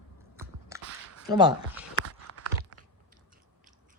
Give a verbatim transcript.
봐봐.